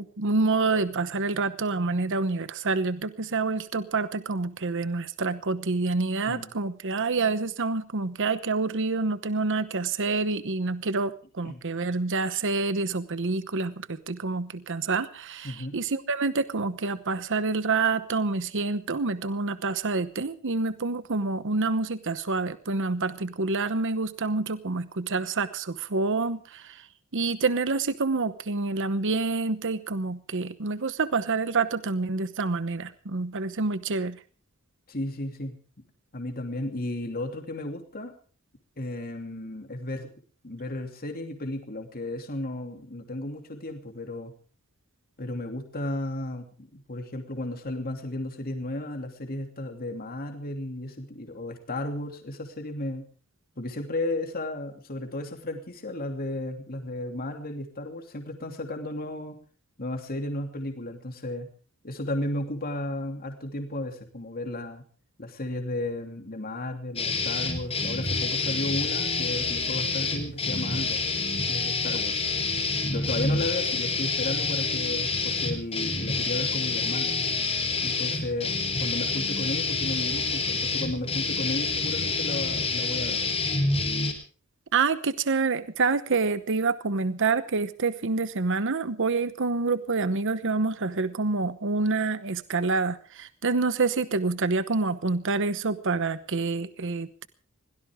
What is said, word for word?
un modo de pasar el rato de manera universal. Yo creo que se ha vuelto parte como que de nuestra cotidianidad, como que, ay, a veces estamos como que, ay, qué aburrido, no tengo nada que hacer y, y no quiero como que ver ya series o películas porque estoy como que cansada. Ujú. Y simplemente como que a pasar el rato, me siento, me tomo una taza de té y me pongo como una música suave. Bueno, en particular me gusta mucho como escuchar saxofón y tenerlo así como que en el ambiente y como que me gusta pasar el rato también de esta manera. Me parece muy chévere. Sí, sí, sí. A mí también. Y lo otro que me gusta em, es ver, ver series y películas, aunque eso no, no tengo mucho tiempo, pero, pero me gusta, por ejemplo, cuando salen, van saliendo series nuevas, las series estas de Marvel y ese, ti- o Star Wars, esas series me... Porque siempre esa, sobre todo esas franquicias, las de, las de Marvel y Star Wars, siempre están sacando nuevos, nuevas series, nuevas películas. Entonces, eso también me ocupa harto tiempo a veces, como ver la- las series de, de Marvel o de Star Wars. Ahora hace poco salió una que me fue bastante bien, que se llama Andor, que es de Star Wars. No, todavía no la veo, así que estoy esperando para que, porque el- la quería ver con mi hermana. Entonces, cuando me junte con ella, porque no vivimos juntos, entonces cuando me junte con ella seguramente la, la voy a ver. Ay, qué chévere. Sabes que te iba a comentar que este fin de semana voy a ir con un grupo de amigos y vamos a hacer como una escalada. Entonces no sé si te gustaría como apuntar eso para que eh,